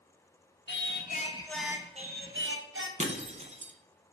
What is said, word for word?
(no speech)